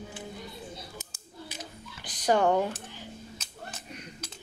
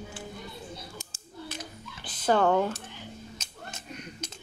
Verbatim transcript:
So